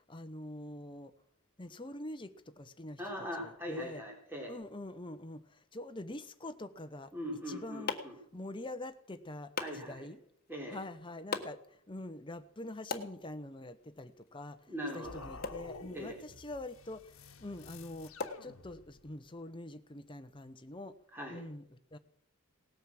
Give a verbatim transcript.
あのーね、ソウルミュージックとか好きな人たちがいああ、はいはいはて、い。うんえうんうんうん、ちょうどディスコとかがえ。うんうんうんう一番ん。盛り上がってたはいはい。時代、えはいえ。はい、なんか、うん、ラップの走りみたいなのをやってたりとかしたなるほど。人もいて、うん、ええ。私は割と、うん、あのちょっと、うん、ソウルミュージックみたいな感じの、はい。うん、歌